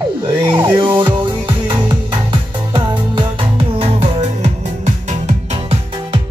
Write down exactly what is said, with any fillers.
Tình yêu đôi khi